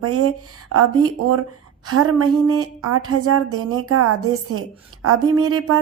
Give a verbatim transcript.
रुपये अभी और हर महीने आठ हज़ार देने का आदेश है। अभी मेरे पास